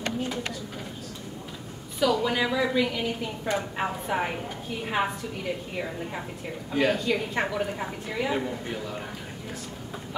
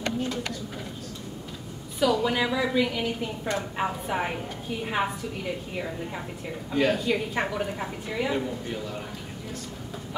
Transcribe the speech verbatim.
So whenever I bring anything from outside, he has to eat it here in the cafeteria. I mean, yeah. Here, he can't go to the cafeteria? It won't be allowed on campus.